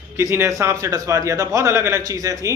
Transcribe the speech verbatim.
किसी ने सांप से डसवा दिया था, बहुत अलग अलग चीज़ें थी।